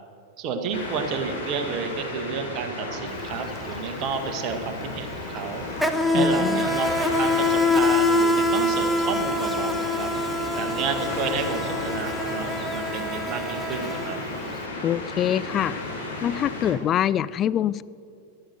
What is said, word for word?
ส่วนที่ควรจะหลีกเลี่ยงเลยก็คือเรื่องการตัดสินค้าจากผิวเนี่ยก็ไปแซวความคิดเห็นของเขาให้เราเนี่ยลองทำประสบการณ์หรือต้องเสริมข้อมูลเบาๆครับแบบนี้จะช่วยให้บทสนทนาของเรามันเป็นมิตรมากยิ่งขึ้นนะครับ โอเคค่ะแล้วถ้าเกิดว่าอยากให้วง